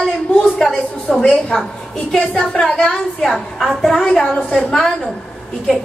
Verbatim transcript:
en busca de sus ovejas y que esa fragancia atraiga a los hermanos y que